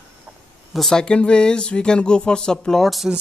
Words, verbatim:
The second way is we can go for subplots in